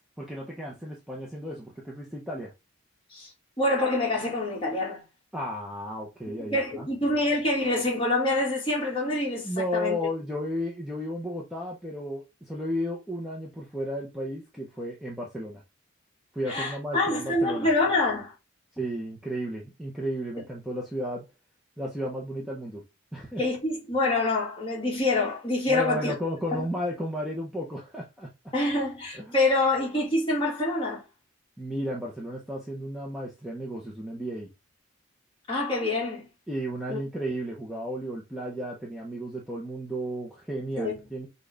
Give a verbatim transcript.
¿Por qué no te quedaste en España haciendo eso? ¿Por qué te fuiste a Italia? Bueno, porque me casé con un italiano. Ah, ok, ahí está. ¿Y tú, Miguel, que vives en Colombia desde siempre? ¿Dónde vives exactamente? No, yo, viví, yo vivo en Bogotá, pero solo he vivido un año por fuera del país, que fue en Barcelona. Fui a hacer una Ah, maestría en ¿estás en Barcelona. Barcelona? Sí, increíble, increíble, me encantó la ciudad, la ciudad más bonita del mundo. ¿Qué hiciste? Bueno, no, me difiero, difiero Bueno, contigo. bueno, con, con un ma- con Madrid un poco. Pero, ¿y qué hiciste en Barcelona? Mira, en Barcelona estaba haciendo una maestría en negocios, un M B A. Ah, qué bien. Y un año increíble, jugaba voleibol playa, tenía amigos de todo el mundo, genial, Sí. gen-